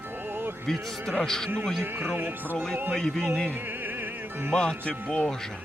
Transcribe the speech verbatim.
від страшної кровопролитної війни, Мати Божа,